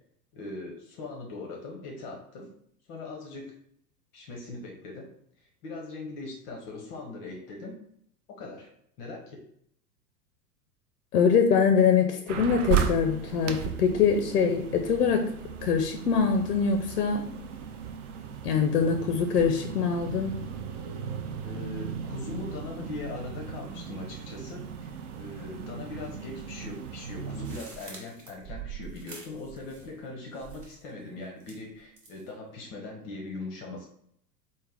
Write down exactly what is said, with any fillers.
Ee, soğanı doğradım, eti attım. Sonra azıcık pişmesini bekledim. Biraz rengi değiştikten sonra soğanları ekledim. O kadar. Neden ki? Öyle ben de denemek istedim de tekrar bu tarifi. Peki şey et olarak karışık mı aldın yoksa yani dana kuzu karışık mı aldın? Ee, kuzu mu dana mı diye arada kalmıştım açıkçası. Ee, dana biraz geç pişiyor, pişiyor. Kuzu biraz erken erken pişiyor biliyorsun. O sebeple karışık almak istemedim. Yani biri e, daha pişmeden diğeri yumuşamaz